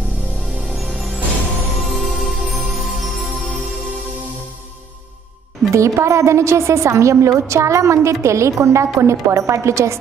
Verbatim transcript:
దీపారాధన చేసే సమయంలో చాలా మంది తెలియకుండా కొన్ని పొరపాట్లు చేస్తారు.